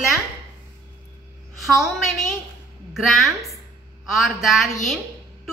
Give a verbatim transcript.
How many grams are there in